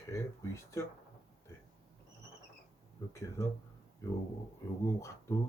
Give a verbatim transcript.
이렇게 보이시죠? 네. 이렇게 해서 요 요거 각도